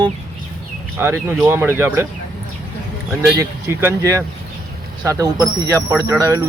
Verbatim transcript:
આ રીતનું જોવા મળે છે આપણે. અંદર જે ચિકન છે સાથે ઉપરથી જે પડ ચડાવેલું